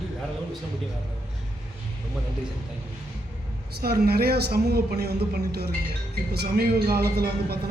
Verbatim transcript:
வேறு லெவல் உசிலம்பட்டி வேறு லெவல். ரொம்ப நன்றி சார், தேங்க்யூ சார். நிறையா சமூக பணி வந்து பண்ணிட்டு வரீங்க. இப்போ சமீப காலத்தில் வந்து பார்த்தோன்னா